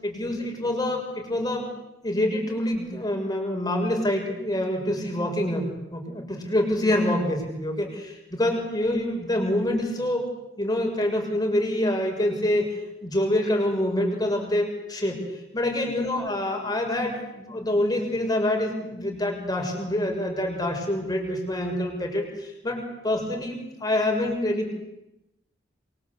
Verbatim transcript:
It used it was a it was a really truly um, marvelous sight uh, to see walking her. Okay, to, to to see her walk basically. Okay, because you, know, you the movement is so you know kind of you know very uh, I can say jovial kind of movement because of their shape. But again, you know, uh, I've had the only experience I've had is with that Dashun bre- uh, that Dashun bread which my uncle petted. But personally, I haven't really